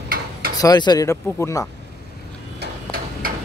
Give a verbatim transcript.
Sorry sorry এটা পুকুর না।